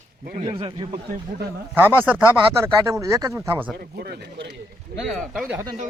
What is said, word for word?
थांबा सर, थांबा, हाताने काटे म्हणून एकच मिनिट थांबा सर.